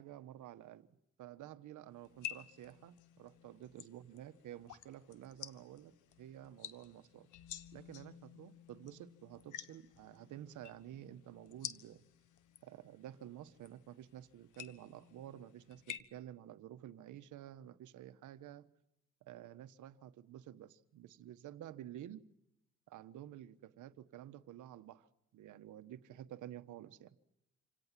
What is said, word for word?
حاجة مرة على الأقل. فدهب دي لأ، أنا كنت رايح سياحة، رحت قضيت أسبوع هناك. هي المشكلة كلها زي ما أنا بقول لك هي موضوع المواصلات، لكن هناك هتروح تتبسط وهتفصل، هتنسى يعني إيه أنت موجود آه، داخل مصر. هناك مفيش ناس بتتكلم على الأخبار، مفيش ناس بتتكلم على ظروف المعيشة، مفيش أي حاجة. آه، ناس رايحة تتبسط بس، بس بالذات بقى بالليل عندهم الكافيهات والكلام ده كلها على البحر، يعني بيوديك في حتة تانية خالص يعني.